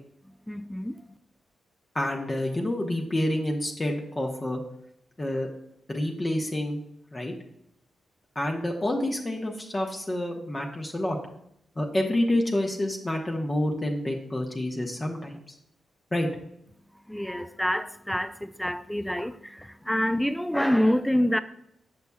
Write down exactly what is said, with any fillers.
Mm-hmm. and uh, you know repairing instead of uh, uh, replacing, right? And uh, all these kind of stuffs uh, matters a lot. Uh, everyday choices matter more than big purchases sometimes, right? Yes, that's that's exactly right. And you know one more thing that